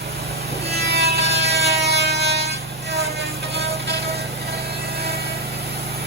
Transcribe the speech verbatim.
(no speech)